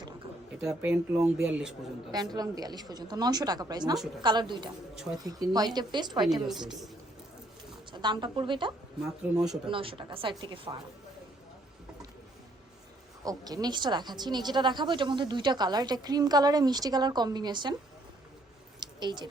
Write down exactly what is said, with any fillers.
এটা pant long বিয়াল্লিশ পর্যন্ত, প্যান্ট লং বিয়াল্লিশ পর্যন্ত নয়শো টাকা প্রাইস না? কালার দুইটা ছয় থেকে হোয়াইটে পেস্ট হোয়াইটে মিষ্টি। আচ্ছা দামটা পড়বে এটা মাত্র নয়শো টাকা, নয়শো টাকা সাইড থেকে ফার। ওকে নেক্সটটা দেখাচ্ছি, নেক্সটটা দেখাবো এটার মধ্যে দুইটা কালার, এটা ক্রিম কালারে মিষ্টি কালার কম্বিনেশন। এই যে